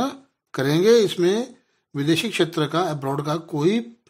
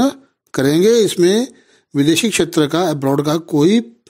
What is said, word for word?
करेंगे। इसमें विदेशी क्षेत्र का, अब्रॉड का कोई